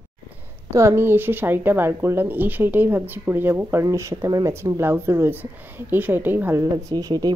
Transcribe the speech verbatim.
তো আমি এসে শাড়িটা বার করলাম। এই শাড়িটাই ভাবছি পরে যাব, কারণ এর সাথে আমার ম্যাচিং ব্লাউজও রয়েছে। এই শাড়িটাই ভালো লাগছে, এই শাড়িটাই